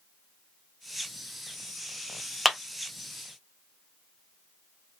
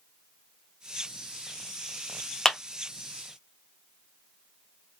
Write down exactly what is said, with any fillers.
(no speech)